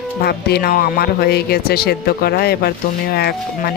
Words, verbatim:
ভাপ দিয়ে নাও। আমার হয়ে গেছে সেদ্ধ করা, এবার তুমিও এক মানে